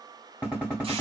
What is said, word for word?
(no speech)